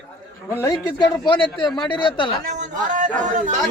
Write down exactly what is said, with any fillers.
Like ಕಿತ್ಕೊಂಡ್ರೆ phone ಎತ್ತಿ ಮಾಡಿರಿ ಎತ್ತಲ್ಲ.